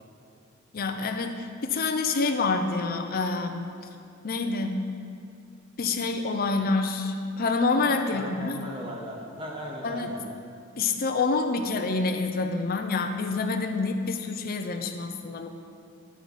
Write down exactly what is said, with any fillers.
Ya, evet. Bir tane şey vardı ya, emm, neydi? Bir şey olaylar. Paranormal Aktivite mi? Paranormal olaylar. Ha, aynen aynen. Evet. İşte onu bir kere yine izledim ben. Ya, izlemedim değil, bir sürü şey izlemişim aslında.